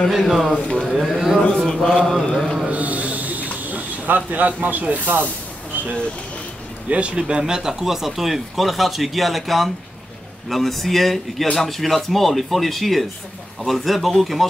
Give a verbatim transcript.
שכחתי רק משהו אחד, שיש לי באמת הקורס הטוב, כל אחד שהגיע לכאן, לנסיעה, הגיע גם בשביל עצמו, לפעול ישייס, אבל זה ברור כמו